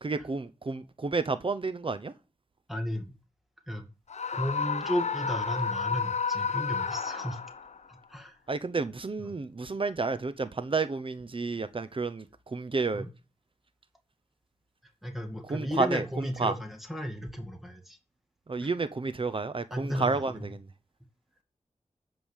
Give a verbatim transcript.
그게 곰, 곰, 곰에 다 포함되어 있는 거 아니야? 아니, 그 곰족이다라는 말은 없지. 그런 게 어딨어. 아니 근데 무슨 무슨 말인지 알아들었잖아. 반달곰인지 약간 그런 곰 계열. 그러니까 뭐 곰 이름에 과네, 곰이 곰 과. 들어가냐? 차라리 이렇게 물어봐야지. 어, 이음에 곰이 들어가요? 아니 안 곰 가라고 하면 들어가요. 되겠네.